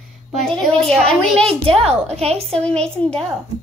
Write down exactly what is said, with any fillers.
But we did a video and we made dough. Okay, so we made some dough.